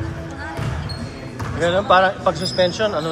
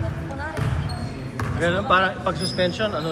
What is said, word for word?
Ganun, para pag suspension, ano